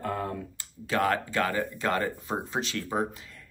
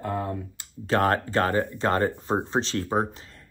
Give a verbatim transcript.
um, got got it got it for for cheaper.